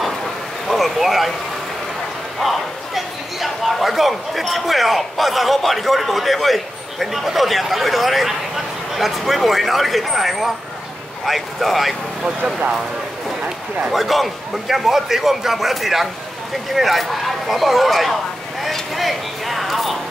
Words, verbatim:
我无来。哦，这自己人话。我讲，这一尾吼，百三块、百二块，你无得买，平日不到定，逐尾都安尼。若一尾无现，然后你摕转来我，哎，走来。我正常，我讲，物件无我地，我唔敢无一世人，正经的来，三百块来。